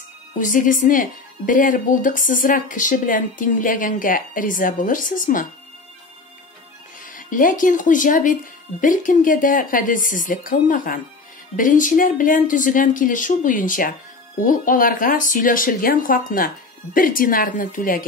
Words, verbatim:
Үзегезне берәр булдыксызрак кеше белән тиңләгәнгә риза булырсызмы? Ләкин хуҗа бит бер кемгә дә гаделсезлек кылмаган. Беренчеләр белән төзегән килешү буенча ул аларга сөйләшелгән хакны бер динарны түләгән.